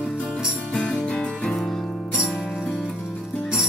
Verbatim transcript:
(no speech)